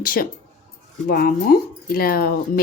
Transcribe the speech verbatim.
కొంచెం వాము ఇలా